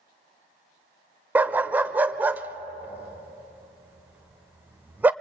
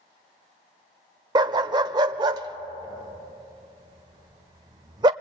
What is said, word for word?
(no speech)